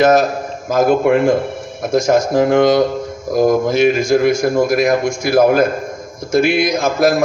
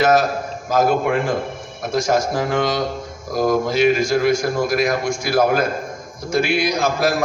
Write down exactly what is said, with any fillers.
त्या मागं पळणं आता शासनानं म्हणजे रिझर्वेशन वगैरे ह्या गोष्टी लावल्यात तरी आपल्याला